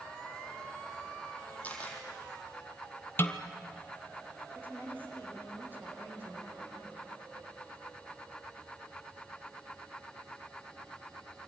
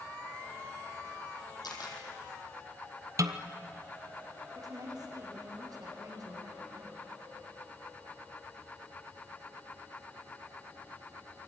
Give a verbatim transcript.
It makes the water greater.